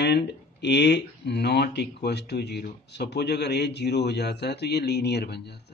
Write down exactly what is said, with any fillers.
And A not equal to zero. Suppose अगर ए zero हो जाता है तो ये लीनियर बन जाता है।